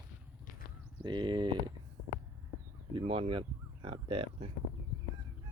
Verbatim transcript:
นี่ลิมอนกันอาบแดดนะ